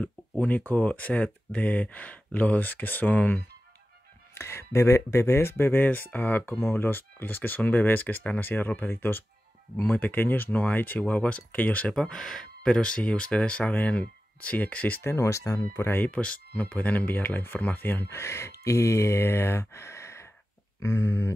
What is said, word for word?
único set de los que son bebé, bebés, bebés, uh, como los, los que son bebés que están así arropaditos muy pequeños. No hay chihuahuas que yo sepa, pero si ustedes saben si existen o están por ahí, pues me pueden enviar la información. Y... Eh,